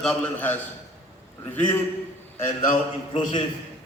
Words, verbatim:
The government has reviewed and now inclusive